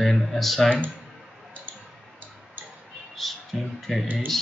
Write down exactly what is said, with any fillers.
then assign string case